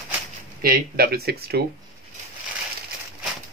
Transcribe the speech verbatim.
eight six six two